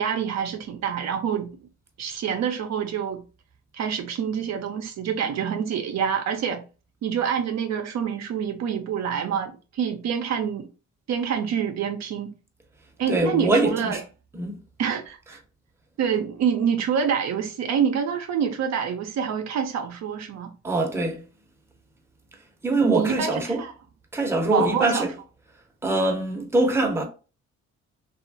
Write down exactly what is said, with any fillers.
压力还是挺大，然后闲的时候就开始拼这些东西，就感觉很解压，而且你就按着那个说明书一步一步来嘛，可以边看边看剧边拼。哎，那你除了嗯，对你你除了打游戏，哎，你刚刚说你除了打游戏还会看小说是吗？哦，对，因为我你一看小说，般是看看小说我一般是，网络小说？嗯，都看吧。